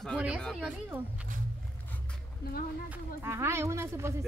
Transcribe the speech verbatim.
Por eso yo digo. No es una suposición. Ajá, es una suposición.